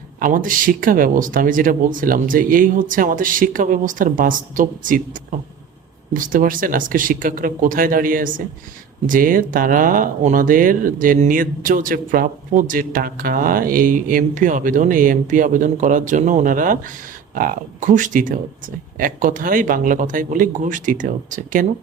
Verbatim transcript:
আমাদের শিক্ষা ব্যবস্থা, আমি যেটা বলছিলাম যে এই হচ্ছে আমাদের শিক্ষা ব্যবস্থার বাস্তব চিত্র। বুঝতে পারছেন আজকে শিক্ষকরা কোথায় দাঁড়িয়ে আছে, যে তারা ওনাদের যে ন্যায্য যে প্রাপ্য যে টাকা, এই এমপি আবেদন এই এমপি আবেদন করার জন্য ওনারা ঘুষ দিতে হচ্ছে। এক কথায় বাংলা কথায় বলি, ঘুষ দিতে হচ্ছে। কেন?